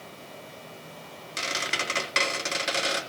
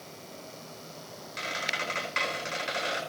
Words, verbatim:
(no speech)